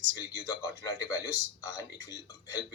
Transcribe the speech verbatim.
This will give the cardinality values and it will help